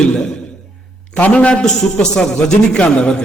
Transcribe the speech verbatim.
தமிழ்நாட்டு super star Rajinikanth அவர்கள்